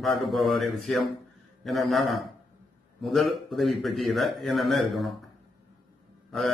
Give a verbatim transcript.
பார்க்க போற விஷயம் என்னன்னா முதல் உதவி பெட்டியில என்னென்ன இருக்கணும்.